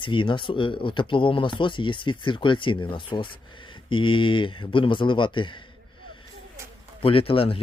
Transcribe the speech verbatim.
свій насос, у тепловому насосі є свій циркуляційний насос. І будемо заливати поліетилен